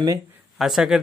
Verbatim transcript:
में आशा करते